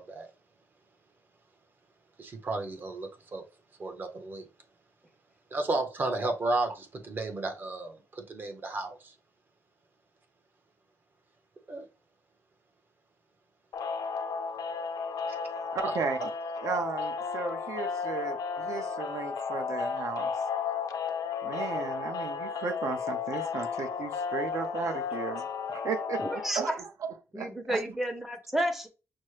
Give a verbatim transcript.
back. Cause she probably uh, looking for for another link. That's why I'm trying to help her out. Just put the name of the uh, put the name of the house. Okay. Um. So here's the here's the link for the house. Man, I mean, you click on something, it's gonna take you straight up out of here. You because you better not touch it.